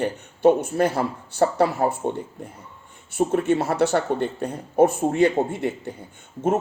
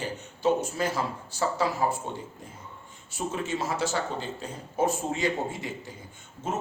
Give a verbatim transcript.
है तो उसमें हम सप्तम हाउस को देखते हैं, शुक्र की महादशा को देखते हैं और सूर्य को भी देखते हैं। गुरु